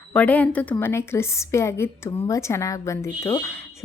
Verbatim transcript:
ವಡೆ ಅಂತೂ ತುಂಬಾ ಕ್ರಿಸ್ಪಿಯಾಗಿ ತುಂಬ ಚೆನ್ನಾಗಿ ಬಂದಿತ್ತು.